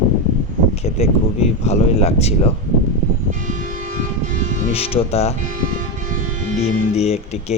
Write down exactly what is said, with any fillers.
খেতে খুবই ভালোই লাগছিল। মিষ্টতা, ডিম দিয়ে একটি কেক